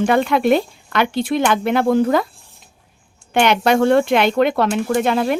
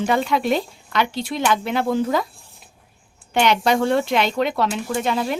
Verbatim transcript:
ডাল থাকলে আর কিছুই লাগবে না বন্ধুরা। তাই একবার হলেও ট্রাই করে কমেন্ট করে জানাবেন।